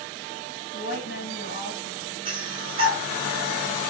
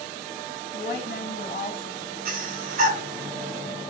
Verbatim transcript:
Wait, man, you're all